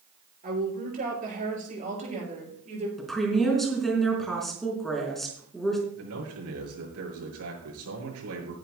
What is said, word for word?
I will root out the heresy altogether, either the premiums within their possible grasp worth. The notion is that there's exactly so much labor